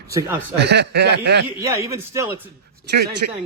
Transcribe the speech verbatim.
So, uh, yeah, yeah, even still, it's the same thing.